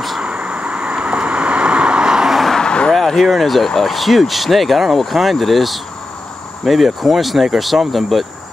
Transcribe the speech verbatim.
We're out here and there's a, a huge snake. I don't know what kind it is. Maybe a corn snake or something, but